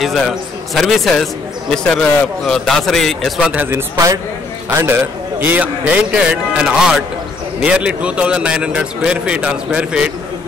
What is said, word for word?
His uh, services, Mister Uh, Dasari Yashwant has inspired, and uh, he painted an art nearly two thousand nine hundred square feet on square feet